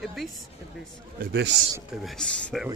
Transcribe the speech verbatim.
Abyss. Abyss. Abyss. Abyss. There we